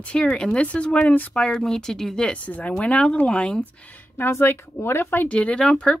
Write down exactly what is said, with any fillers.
here, and this is what inspired me to do this, is I went out of the lines and I was like, what if I did it on purpose?